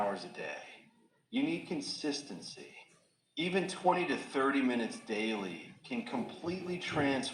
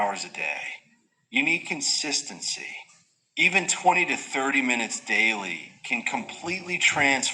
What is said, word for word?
hours a day. You need consistency. Even twenty to thirty minutes daily can completely transform